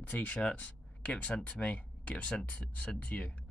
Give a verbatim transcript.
t-shirts, get them sent to me, get them sent to, sent to you.